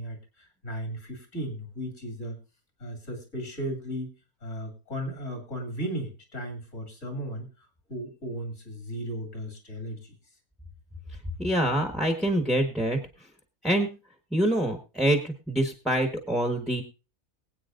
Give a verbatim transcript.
at nine fifteen, which is a, a suspiciously uh, con- uh, convenient time for someone who owns zero dust allergies. Yeah, I can get that. And you know, at despite all the